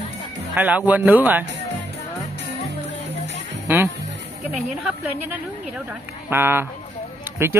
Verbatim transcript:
Hay là quên nướng rồi? Ừ. Cái này như nó hấp lên chứ nó nướng gì đâu rồi. À, phía trước